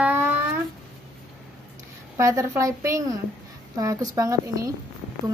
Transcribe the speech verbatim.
Butterfly pink, bagus banget ini.